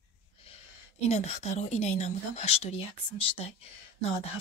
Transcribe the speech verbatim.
این دخترها این اینم بودم هشتاد و یک سمشتای نود و هفت